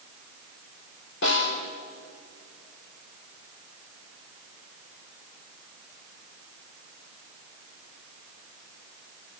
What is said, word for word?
(no speech)